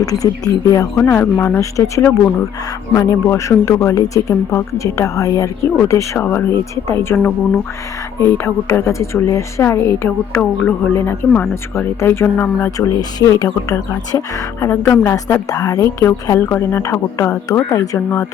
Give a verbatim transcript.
টুচু দিবে এখন। আর মানুষটা ছিল বনুর, মানে বসন্ত বলে চিকেন পক্স যেটা হয় আর কি, ওদের সবার হয়েছে, তাই জন্য বনু এই ঠাকুরটার কাছে চলে আসছে। আর এই ঠাকুরটা ওগুলো হলে নাকি মানুষ করে, তাই জন্য আমরা চলে এসেছি এই ঠাকুরটার কাছে। আর একদম রাস্তার ধারে, কেউ খেয়াল করে না ঠাকুরটা অত, তাই জন্য অত